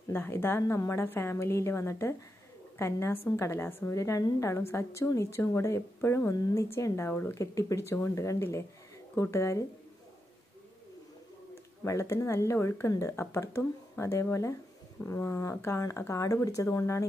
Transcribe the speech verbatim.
ഇതാ ഇതാണ് നമ്മുടെ ഫാമിലിയിൽ വന്നിട്ട് കന്നാസും കടലാസും. ഇവർ രണ്ടാളും സച്ചുവും നിച്ചുവും കൂടെ എപ്പോഴും ഒന്നിച്ചേ ഉണ്ടാവുള്ളൂ, കെട്ടിപ്പിടിച്ചുകൊണ്ട്. കണ്ടില്ലേ കൂട്ടുകാർ? വെള്ളത്തിന് നല്ല ഒഴുക്കുണ്ട് അപ്പുറത്തും. അതേപോലെ കാട് പിടിച്ചത് കൊണ്ടാണ്